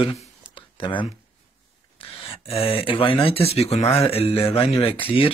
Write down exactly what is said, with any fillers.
تمام. آه الراينايتس بيكون معاها الراينيولا كلير